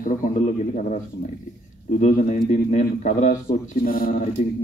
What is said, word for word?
ఇక్కడ కొండల్లోకి వెళ్ళి కథ రాసుకున్నాయి. టూ థౌజండ్ నైన్టీన్ నేను కథ రాసుకొచ్చిన ఐ థింక్